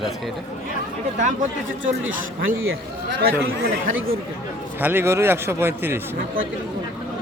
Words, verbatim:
আজকে এটা এটা দাম পড়তেছে চল্লিশ ভাঙিয়ে পঁয়ত্রিশ বলে খালি গরু খালি গরু একশো পঁয়ত্রিশ পঁয়ত্রিশ